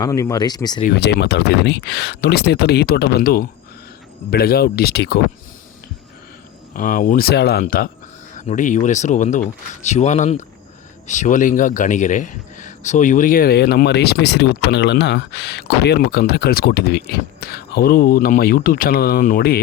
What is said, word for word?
ನಾನು ನಿಮ್ಮ ರೇಷ್ಮೆ ಶ್ರೀ ವಿಜಯ್ ಮಾತಾಡ್ತಿದ್ದೀನಿ. ನೋಡಿ ಸ್ನೇಹಿತರೆ, ಈ ತೋಟ ಬಂದು ಬೆಳಗಾವಿ ಡಿಸ್ಟಿಕ್ಕು ಹುಣಸೆಹಾಳ ಅಂತ. ನೋಡಿ ಇವ್ರ ಹೆಸರು ಬಂದು ಶಿವಾನಂದ್ ಶಿವಲಿಂಗ ಗಾಣಿಗೆರೆ. ಸೊ ಇವರಿಗೆ ನಮ್ಮ ರೇಷ್ಮೆ ಶ್ರೀ ಉತ್ಪನ್ನಗಳನ್ನು ಕೊರಿಯರ್ ಮುಖಾಂತರ ಕಳಿಸ್ಕೊಟ್ಟಿದ್ವಿ. ಅವರು ನಮ್ಮ ಯೂಟ್ಯೂಬ್ ಚಾನಲನ್ನು ನೋಡಿ